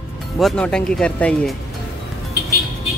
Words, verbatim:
बहुत नौटंकी करता है ये।